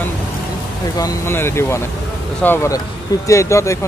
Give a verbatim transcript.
এখন মানে ৰেডি হোৱা নাই চাব পাৰে ফিফটি এইটত এখন